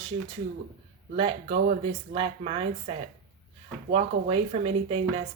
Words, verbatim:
you to let go of this lack mindset. Walk away from anything that's